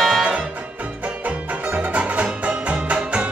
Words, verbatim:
(no speech)